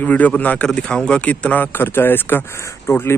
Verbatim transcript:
video बनाकर दिखाऊंगा कि इतना खर्चा है इसका टोटली